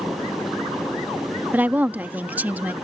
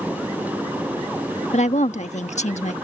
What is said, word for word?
But I won't, I think, change my